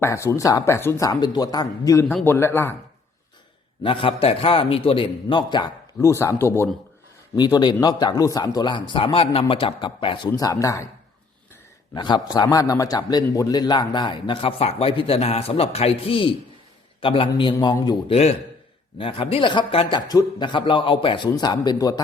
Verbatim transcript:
แปดศูนย์สาม แปดศูนย์สามเป็นตัวตั้งยืนทั้งบนและล่างนะครับแต่ถ้ามีตัวเด่นนอกจากรูดสามตัวบนมีตัวเด่นนอกจากรูดสามตัวล่างสามารถนำมาจับกับแปดศูนย์สามได้นะครับสามารถนำมาจับเล่นบนเล่นล่างได้นะครับฝากไว้พิจารณาสำหรับใครที่กำลังเมียงมองอยู่เด้อนะครับนี่แหละครับการจับชุดนะครับเราเอาแปดศูนย์สามเป็นตัวตั้ง